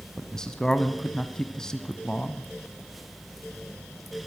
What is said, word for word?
But Missus Garland could not keep the secret long.